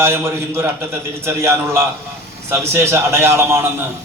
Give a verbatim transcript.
ഒരു ഹിന്ദു രാഷ്ട്രത്തെ തിരിച്ചറിയാനുള്ള സവിശേഷ അടയാളമാണെന്ന്